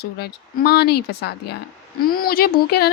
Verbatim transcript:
सूरज, माँ ने ही फंसा दिया है। मुझे भूखे रहना